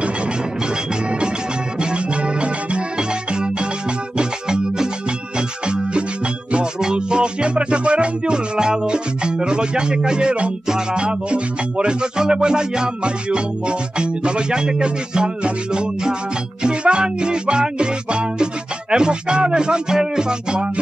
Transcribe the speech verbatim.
Los rusos siempre se fueron de un lado, pero los yanquis cayeron parados. Por eso el sol le vuela llama y humo, y todos los yanquis que pisan la luna. Y van, y van, y van, en busca de San Pedro y San Juan.